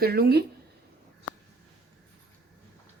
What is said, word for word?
कर लूँगी।